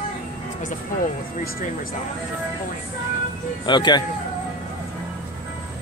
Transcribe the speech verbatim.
There's a pole with three streamers on it. Okay.